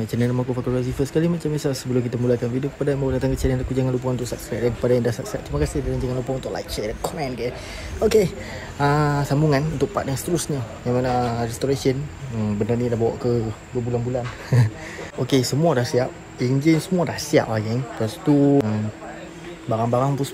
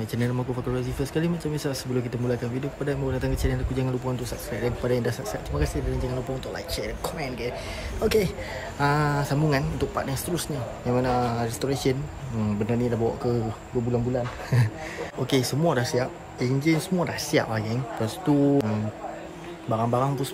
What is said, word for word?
Channel nama aku Fakrul Razi. First kali macam biasa, sebelum kita mulakan video, kepada yang baru datang ke channel aku, jangan lupa untuk subscribe. Dan kepada yang dah subscribe, terima kasih. Dan jangan lupa untuk like, share dan komen, okay? Okay, uh, sambungan untuk part yang seterusnya, yang mana restoration. hmm, Benda ni dah bawa ke berbulan-bulan. Okay, semua dah siap, enjin semua dah siap lah, geng. Lepas tu um, barang-barang pun